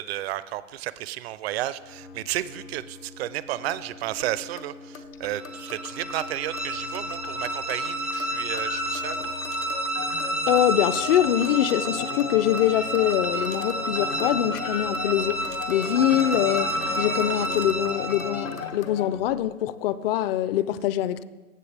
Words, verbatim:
de encore plus apprécier mon voyage. Mais tu sais, vu que tu t'y connais pas mal, j'ai pensé à ça, là. Euh, serais-tu libre dans la période que j'y vais, moi, pour m'accompagner, vu que je suis, euh, je suis seul? Euh, bien sûr, oui. C'est surtout que j'ai déjà fait euh, le Maroc plusieurs fois, donc je connais un peu les, les villes, euh, je connais un peu les bons, les bons, les bons endroits, donc pourquoi pas euh, les partager avec toi.